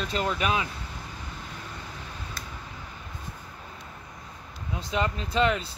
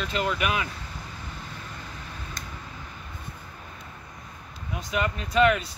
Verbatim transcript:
until we're done. Don't stop when you're tired.